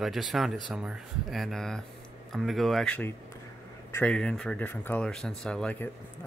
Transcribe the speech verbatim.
I just found it somewhere, and uh, I'm gonna go actually trade it in for a different color since I like it.